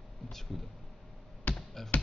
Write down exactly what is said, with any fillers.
Het is goed. Even.